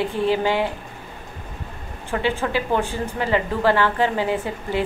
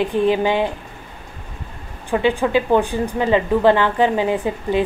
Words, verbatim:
देखिए ये मैं छोटे छोटे पोर्शंस में लड्डू बनाकर मैंने इसे प्लेस